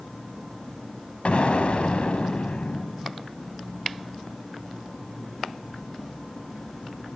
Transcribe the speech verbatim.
(no speech)